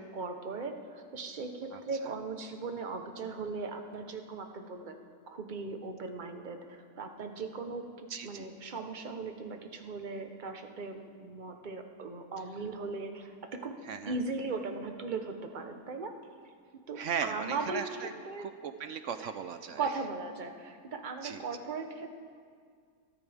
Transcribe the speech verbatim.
Corporate. তো সেক্ষেত্রে আচ্ছা। কর্মজীবনে অবিচার হলে আপনার যেরকম আপনি বললেন খুবই ওপেন মাইন্ডেড। তো আপনার যেকোনো কি জি, জি। মানে সমস্যা হলে কিংবা কিছু হলে কারো সাথে মতের অ অমিল হলে আপনি খুব হ্যাঁ, হ্যাঁ। ইজিলি ওটা মনে হয় তুলে ধরতে পারেন, তাই না? কিন্তু হ্যাঁ, মানে এখানে আমাদের আসলে ক্ষেত্রে খুব ওপেনলি কথা বলা যায়। কথা বলা যায়। কিন্তু আমাদের জি, জি। কর্পোরেট ক্ষেত্রে